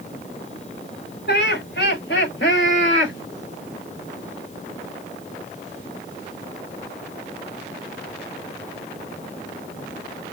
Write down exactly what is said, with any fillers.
(no speech)